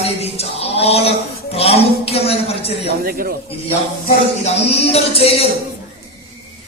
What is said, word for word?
అనేది చాలా ప్రాముఖ్యమైన పరిచర్య. ఇది ఎవ్వరు ఇది అందరూ చేయలేరు.